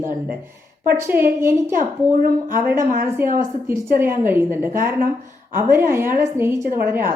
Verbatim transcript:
ണ്ട് പക്ഷേ എനിക്ക് അപ്പോഴും അവരുടെ മാനസികാവസ്ഥ തിരിച്ചറിയാൻ കഴിയുന്നുണ്ട്. കാരണം അവർ അയാളെ സ്നേഹിച്ചത് വളരെ